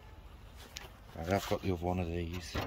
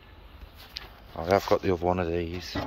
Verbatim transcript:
I have got the other one of these.